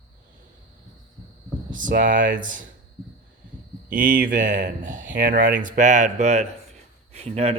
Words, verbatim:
Sides even. Handwriting's bad, but you notice